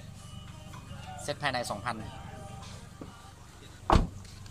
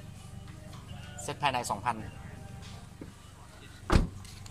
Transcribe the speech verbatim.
เซ็ตภายใน สองพัน